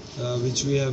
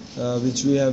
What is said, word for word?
uh, which we have